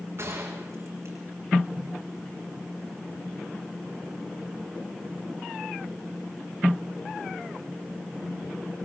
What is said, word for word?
(no speech)